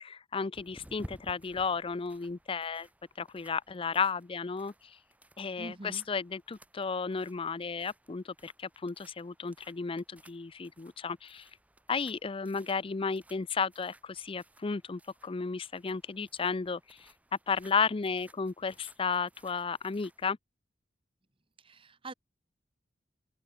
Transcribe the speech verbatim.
anche distinte tra di loro, no, in te, poi tra cui la la rabbia, no, e Mh-mh. questo è del tutto normale, appunto, perché appunto si è avuto un tradimento di fiducia. Hai, uhm, magari mai pensato, ecco sì, appunto, un po' come mi stavi anche dicendo, a parlarne con questa tua amica?